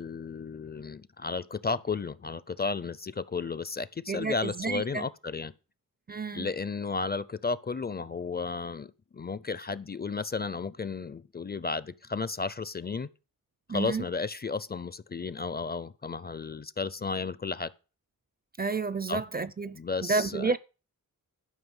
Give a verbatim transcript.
ال على القطاع كلّه، على القطاع المزيكا كلّه، بس أكيد إيه سلبي ده على إزاي الصغيّرين كده؟ أكتر يعني، إمم. لإنه على القطاع كلّه ما هو ممكن حد يقول مثلًا أو ممكن تقولي بعد خَمَس، عَشَر سنين خلاص ما اهم. بقاش في أصلًا موسيقيين أو، أو، أو، طَب ما هو الذكاء الاصطناعي يعمل كل حاجة. أيوه صح؟ بالضبط أكيد، ده ب بس بيح